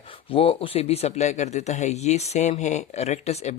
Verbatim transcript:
वो उसे भी सप्लाई कर देता है। ये सेम है रेक्टस